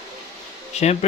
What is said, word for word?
Siyempre